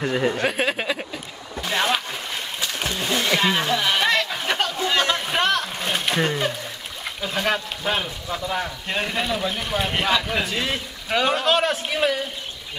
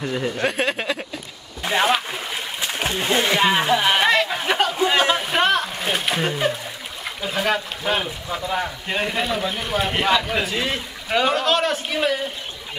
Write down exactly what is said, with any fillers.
Tidak awak. Eh, aku masak. Sangat, sangat kotoran. Kira-kira banyak banget. Sih, kalau ada sekilo.